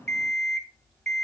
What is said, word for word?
(no speech)